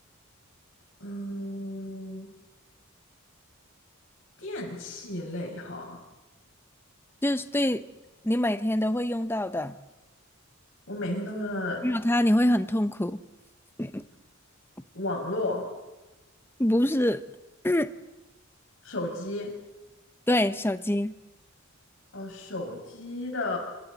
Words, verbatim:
嗯，电器类哈，就是对你每天都会用到的，我每天都没有是它你会很痛苦。网络、不是，手机。对，手机。哦，手机的